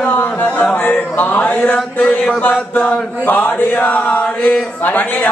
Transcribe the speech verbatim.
ആയിരത്തി പത്ത് പാടിയാടി